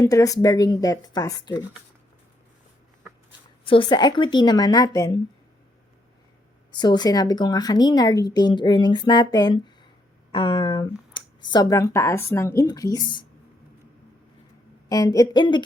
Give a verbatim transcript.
interest-bearing debt faster. So, sa equity naman natin, so, sinabi ko nga kanina, retained earnings natin, um, sobrang taas ng increase. And it indicates